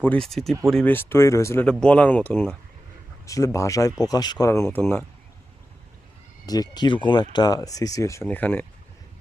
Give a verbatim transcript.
পরিস্থিতি পরিবেশ তৈরি হয়েছিল এটা বলার মতন না, আসলে ভাষায় প্রকাশ করার মতন না যে কীরকম একটা সিচুয়েশন এখানে